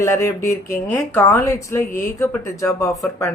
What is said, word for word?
எல்லாரும் எப்படி இருக்கீங்க? காலேஜ்ல ஏகப்பட்ட ஜாப் ஆஃபர்